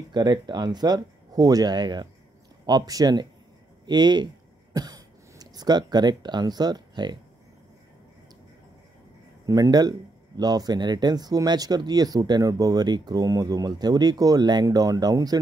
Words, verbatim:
Correct answer हो जाएगा। Option A इसका करेक्ट आंसर है। मेंडल लॉ ऑफ इनहेरिटेंस को मैच कर दिए, सूटेन और बोवेरी क्रोमोसोमल थ्योरी को, लैंगडॉन डाउन